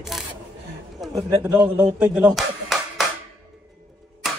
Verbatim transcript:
Look at that, the dog a little thing, the dog.